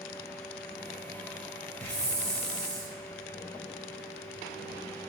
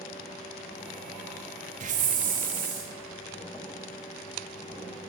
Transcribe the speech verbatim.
(no speech)